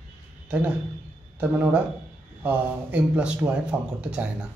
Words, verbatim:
তাই না? তার মানে ওরা M plus two ion form করতে চায় না।